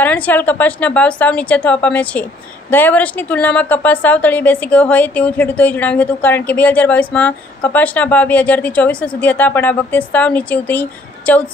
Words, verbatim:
કારણ છે હાલ કપાસના ભાવ સાવ નીચા થવા પામ્યા છે। ગયા વર્ષની તુલનામાં કપાસ સાવ તળિયે બેસી ગયો હોય તેવું ખેડૂતોએ જણાવ્યું હતું, કારણ કે બે હજાર બાવીસમાં કપાસના ભાવ બે હજારથી ચોવીસો સુધી હતા, પણ આ વખતે સાવ નીચે ઉતરી ચૌદસો